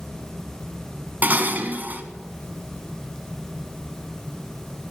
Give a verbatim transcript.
(no speech)